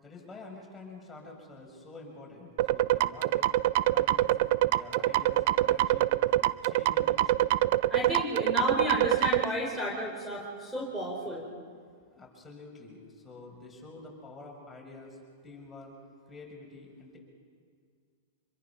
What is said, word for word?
That is why understanding startups is so important. I think now we understand why startups are so powerful. Absolutely. So they show the power of ideas, teamwork, creativity, and technology.